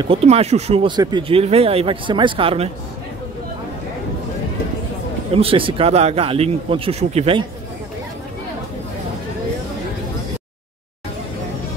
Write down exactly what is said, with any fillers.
Quanto mais chuchu você pedir, ele vem, aí vai ser mais caro, né? Eu não sei se cada galinho, quanto chuchu que vem.